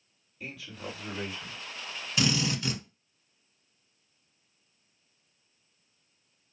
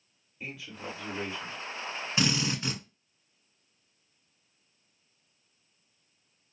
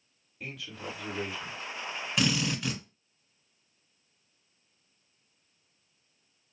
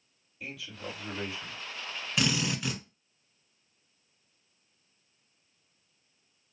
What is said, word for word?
Ancient observation.